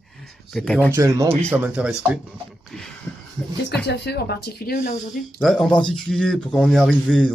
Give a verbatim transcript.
Éventuellement, oui, ça m'intéresserait. Qu'est-ce que tu as fait en particulier là aujourd'hui? En particulier, pour quand on est arrivé